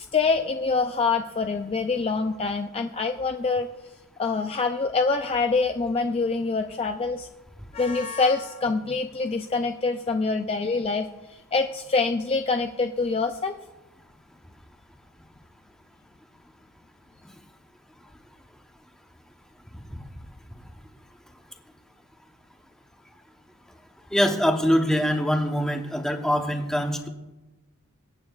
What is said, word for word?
stay in your heart for a very long time. And I wonder, uh, have you ever had a moment during your travels when you felt completely disconnected from your daily life, yet strangely connected to yourself? Yes, absolutely. And one moment uh, that often comes to